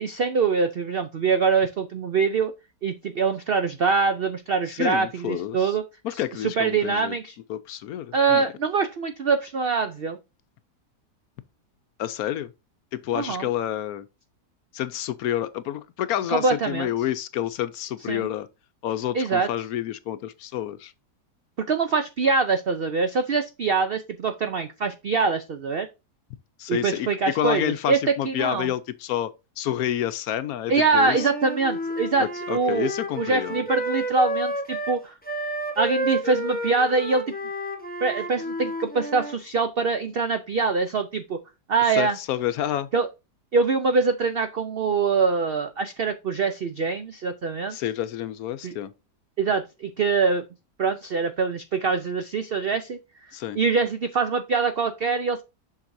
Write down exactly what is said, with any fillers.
E sem dúvida, por exemplo, vi agora este último vídeo e tipo, ele a mostrar os dados, a mostrar os Sim, gráficos e tudo. Mas que é que super que dinâmicos. Não estou a perceber. Uh, não gosto muito da personalidade dele. A sério? Tipo, achas que ela sente-se superior? A... Por, por acaso já senti meio isso, que ele sente-se superior a, aos outros Exato. Quando faz vídeos com outras pessoas. Porque ele não faz piadas, estás a ver? Se ele fizesse piadas, tipo o doutor Mike faz piadas, estás a ver? Sim, e, sim. e, e quando coisas. Alguém lhe faz tipo, uma piada não. E ele tipo só sorri a cena. É, tipo, yeah, exatamente, exato. Okay, o, isso eu o Jeff Nippard literalmente tipo alguém lhe fez uma piada e ele tipo parece que não tem capacidade social para entrar na piada. É só tipo, ah certo, é. Só ver, ah. Eu, eu vi uma vez a treinar com o uh, acho que era com o Jesse James, exatamente. Sim, Jesse James West, yeah. Exato, e que pronto, era para ele explicar os exercícios ao Jesse. Sim. E o Jesse tipo, faz uma piada qualquer e ele